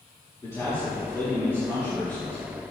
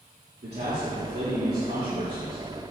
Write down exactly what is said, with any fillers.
The task of conflating these controversies